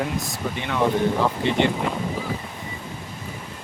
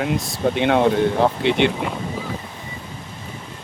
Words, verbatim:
Friends பார்த்தீங்கன்னா ஒரு half KG இருக்கும்.